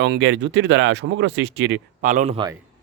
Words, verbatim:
অঙ্গের জ্যোতির দ্বারা সমগ্র সৃষ্টির পালন হয়।